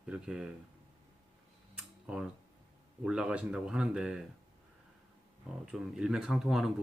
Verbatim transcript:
이렇게 어, 올라가신다고 하는데 어, 좀 일맥상통하는 부분